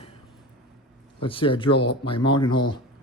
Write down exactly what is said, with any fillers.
Let's say I drill my mounting hole